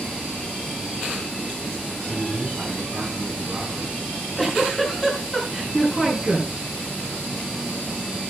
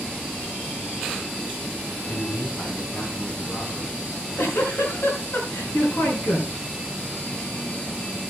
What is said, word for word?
You're quite good.